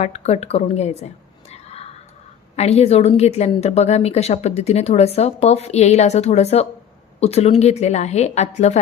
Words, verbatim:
part cut करून घ्यायचा आहे आणि हे जोडून घेतल्यानंतर बघा मी कशा पद्धतीने थोडंसं पफ येईल असं थोडंसं उचलून घेतलेलं आहे आतलं